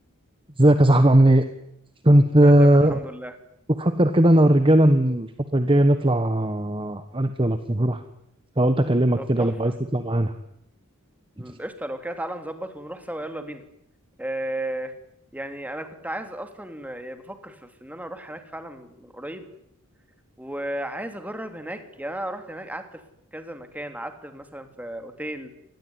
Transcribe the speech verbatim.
ازيك يا صاحبي عامل ايه؟ كنت تمام الحمد آه، لله. بفكر كده انا والرجاله إن الفترة الجاية نطلع أرك ولا القاهرة، فقلت اكلمك طب كده لو عايز تحفة. تطلع معانا. قشطة، لو كده تعالى نظبط ونروح سوا، يلا بينا. آه يعني أنا كنت عايز أصلا، يعني بفكر في, في إن أنا أروح هناك فعلا من قريب، وعايز أجرب هناك. يعني أنا رحت هناك قعدت في كذا مكان، قعدت في مثلا في أوتيل،